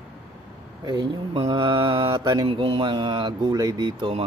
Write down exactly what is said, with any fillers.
Ayun yung mga tanim kong mga gulay dito.